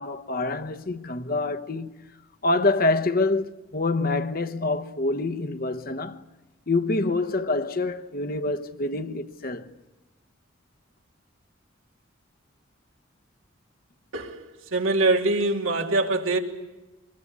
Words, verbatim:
of Varanasi, Ganga Aarti, or the festivals or madness of Holi in Varsana, U P holds a culture universe within itself. Similarly, Madhya Pradesh